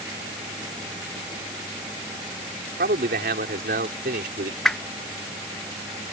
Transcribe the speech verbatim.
Probably the hamlet has now finished with it.